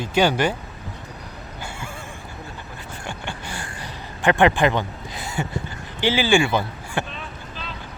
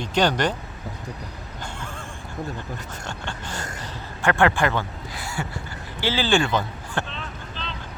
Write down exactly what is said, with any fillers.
있겠는데? 팔팔팔 번 일일일 번